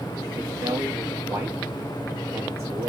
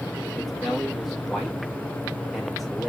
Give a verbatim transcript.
Its belly is white and its